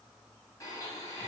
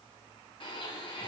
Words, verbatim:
(no speech)